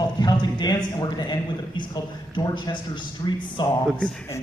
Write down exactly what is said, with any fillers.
Celtic dance, and we're going to end with a piece called Dorchester Street Songs.